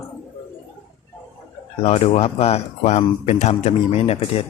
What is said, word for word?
รอดูครับว่าความเป็นธรรมจะมีไหมในประเทศ